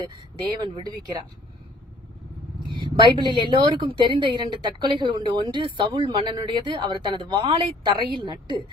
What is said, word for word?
தேவன் விடுவிக்கிறார். பைபிளில் எல்லோருக்கும் தெரிந்த இரண்டு தற்கொலைகள் உண்டு. ஒன்று சவுல் மன்னனுடையது. அவர் தனது வாளை தரையில் நட்டு